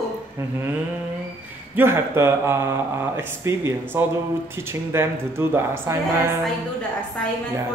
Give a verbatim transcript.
Mm-hmm. You have the uh, uh, experience, although teaching them to do the assignment. Yes, I do the assignment. Yes.